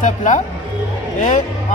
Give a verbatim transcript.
étape là et